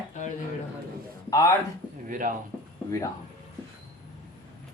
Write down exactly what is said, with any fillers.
अर्ध विराम विराम